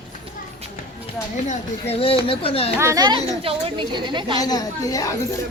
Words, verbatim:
तुमच्या ओढणी केले नाही.